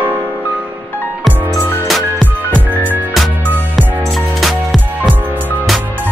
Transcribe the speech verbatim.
(no speech)